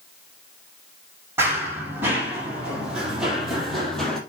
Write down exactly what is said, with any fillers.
(no speech)